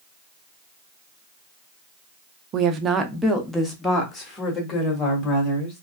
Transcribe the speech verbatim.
We have not built this box for the good of our brothers.